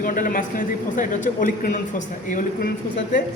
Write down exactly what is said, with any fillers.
কন্ট্রোলের মাঝখানে যে ফসা এটা হচ্ছে অলিক্রিনন ফসা। এই অলিক্রিনন ফসাতে